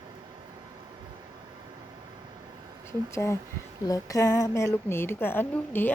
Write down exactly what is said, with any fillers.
ชื่นใจเหรอคะแม่ลูกหนีดีกว่าเอาลูกหนี